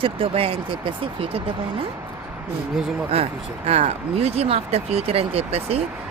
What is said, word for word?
future Dubai అని చెప్పేసి future దుబాయ్నా museum of the future అని చెప్పేసి